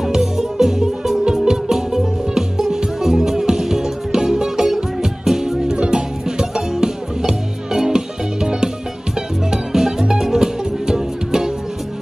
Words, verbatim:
(no speech)